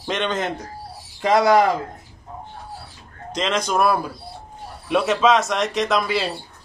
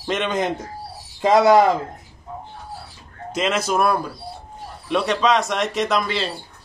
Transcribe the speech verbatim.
Mire, mi gente, cada ave tiene su nombre. Lo que pasa es que también